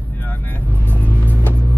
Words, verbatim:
Yani